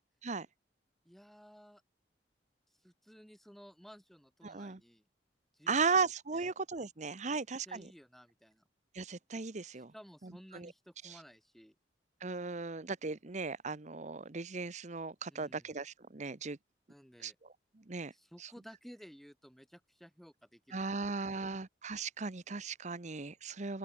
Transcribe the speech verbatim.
はい。いや、普通にそのマンションの棟うんうん。内にジムがああ、できそういうて、ことですね。めっはい、確かに。いちゃいいよなみたいな。や、絶対いいですよ、しかもそんなにほんとに。人混まないし。うーん、だってね、あの、レジデンスのうん。方だけだしもんね、じゅなんで、その、ね、そこだけで言うとめちゃくちゃ評価できるなっていう。ああ、確かに確かに。それは